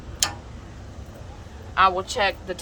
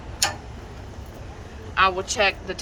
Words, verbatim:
I will check the